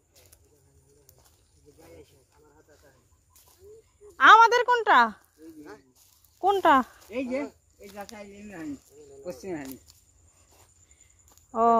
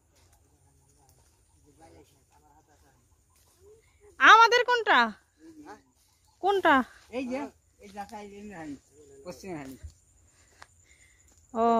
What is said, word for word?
আমাদের কোনটা কোনটা এই যে এই জায়গায় এই পশ্চিম হানি ও